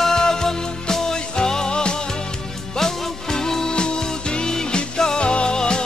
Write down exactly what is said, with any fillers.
vâng tôi ở